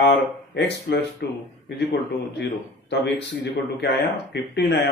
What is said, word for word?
और x plus two is equal to zero. तो अब x इज इक्वल टू क्या आया, फिफ्टीन आया।